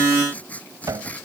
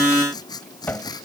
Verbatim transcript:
(no speech)